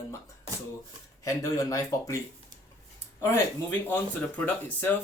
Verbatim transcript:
mark. So handle your knife properly. Alright, moving on to the product itself.